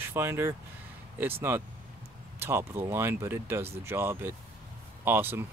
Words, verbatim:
finder. It's not top of the line, but it does the job. It awesome.